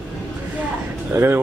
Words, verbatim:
Yeah.